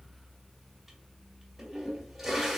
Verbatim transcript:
(no speech)